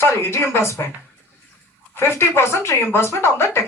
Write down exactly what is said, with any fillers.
sorry, reimbursement. fifty percent reimbursement on the tech.